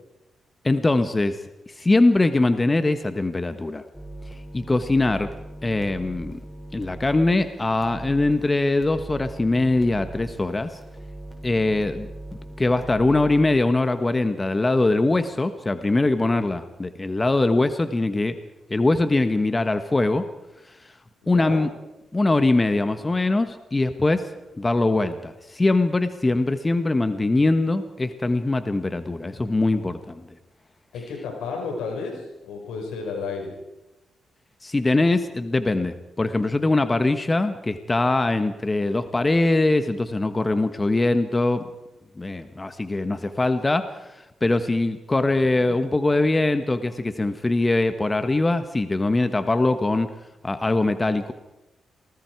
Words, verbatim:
Entonces, siempre hay que mantener esa temperatura y cocinar eh, la carne a entre dos horas y media a tres horas, eh, que va a estar una hora y media, una hora cuarenta del lado del hueso. O sea, primero hay que ponerla del lado del hueso, tiene que, el hueso tiene que mirar al fuego, una, una hora y media más o menos, y después darlo vuelta. Siempre, siempre, siempre manteniendo esta misma temperatura. Eso es muy importante. ¿Hay que taparlo tal vez o puede ser al aire? Si tenés, depende. Por ejemplo, yo tengo una parrilla que está entre dos paredes, entonces no corre mucho viento, eh, así que no hace falta. Pero si corre un poco de viento que hace que se enfríe por arriba, sí, te conviene taparlo con a, algo metálico.